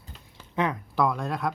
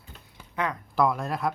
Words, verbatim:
อ่ะต่อเลยนะครับ